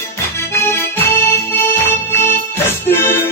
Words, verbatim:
(no speech)